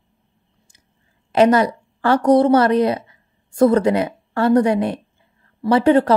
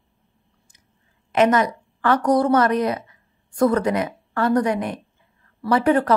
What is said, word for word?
എന്നാൽ ആ കൂറുമാറിയ സുഹൃത്തിന് അന്ന് തന്നെ മറ്റൊരു